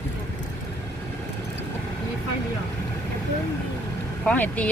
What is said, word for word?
ขอให้ตี